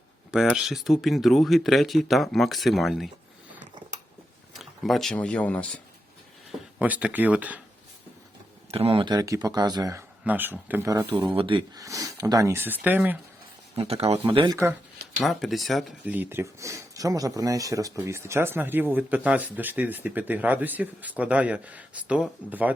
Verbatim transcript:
Перший ступінь, другий, третій та максимальний. Бачимо, є у нас ось такий от термометр, який показує нашу температуру води в даній системі. Ось така от моделька на п'ятдесят літрів. Що можна про неї ще розповісти? Час нагріву від п'ятнадцяти до шістдесяти п'яти градусів складає сто двадцять